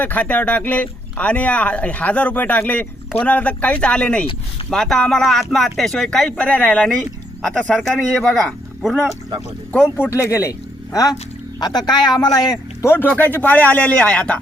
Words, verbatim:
खात्यावर टाकले आणि हजार रुपये टाकले, कोणाला तर काहीच आले नाही. मग आता आम्हाला आत्महत्याशिवाय काही पर्याय राहिला नाही. आता सरकारने हे बघा पूर्ण कोंब फुटले गेले. हां आता काय आम्हाला हे तोंड ठोकायची पाळी आलेली आहे. आता